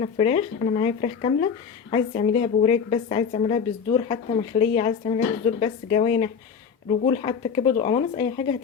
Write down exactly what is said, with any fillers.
فراخ، انا معايا فراخ كامله، عايزه تعمليها بوراك بس، عايزه تعمليها بصدور حتى مخليه، عايزه تعمليها بصدور بس، جوانح، رجول، حتى كبد وقوانص، اي حاجه